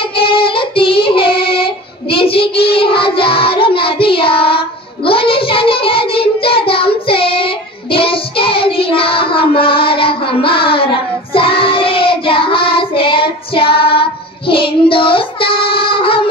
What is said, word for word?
कहलती है देश की हजारों नदियाँ गुलशन के जिनके दम से देश के जीना हमारा हमारा सारे जहां से अच्छा हिंदुस्तान।